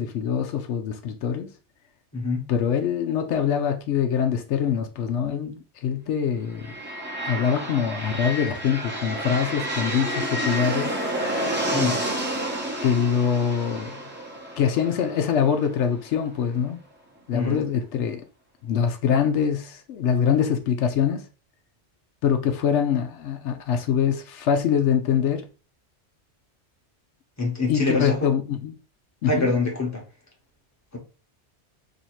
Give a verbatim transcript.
de filósofos, de escritores, uh-huh. pero él no te hablaba aquí de grandes términos, pues no, él, él te hablaba como a ras de la gente, con frases, con dichos populares, que, lo, que hacían esa, esa labor de traducción, pues, ¿no? Labor uh-huh. entre las grandes, las grandes explicaciones, pero que fueran a, a, a su vez fáciles de entender. En, en Chile pasó... Retom... Ay, perdón, disculpa.